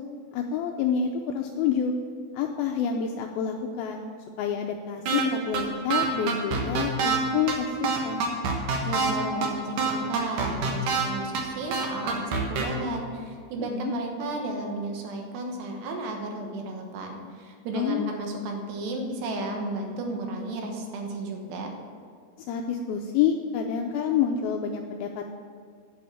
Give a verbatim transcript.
atau timnya itu kurang setuju. Apa yang bisa aku lakukan supaya adaptasi tetap lancar dan juga aku konsisten? Coba mengajak mereka berbicara diskusi soal masa belajar. Libatkan mereka dalam menyesuaikan saran agar lebih relevan. Mendengarkan Oh, masukan tim bisa ya membantu mengurangi resistensi juga. saat diskusi kadang kan muncul banyak pendapat.